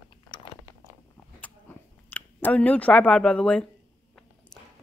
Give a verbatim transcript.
That was a new tripod, by the way.